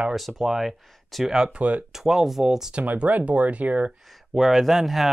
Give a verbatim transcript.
power supply to output twelve volts to my breadboard here, where I then have